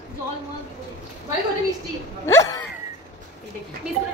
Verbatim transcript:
জল মল ভাই ওটা মিষ্টি